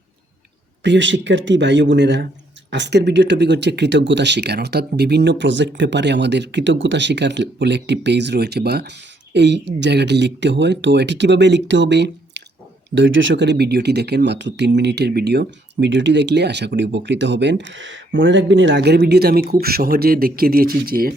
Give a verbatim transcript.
প্রিয় শিক্ষার্থী ভাই ও বোনেরা, আজকের ভিডিও টপিক হচ্ছে কৃতজ্ঞতা শিকার। অর্থাৎ বিভিন্ন প্রজেক্ট পেপারে আমাদের কৃতজ্ঞতা শিকার বলে একটি পেজ রয়েছে বা এই জায়গাটি লিখতে হয়। তো এটি কিভাবে লিখতে হবে, ধৈর্য সহকারে ভিডিওটি দেখেন, মাত্র তিন মিনিটের ভিডিও। ভিডিওটি দেখলে আশা করি উপকৃত হবেন। মনে রাখবেন, এর আগের ভিডিওতে আমি খুব সহজে দেখিয়ে দিয়েছি যে